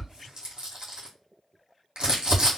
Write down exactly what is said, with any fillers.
(no speech)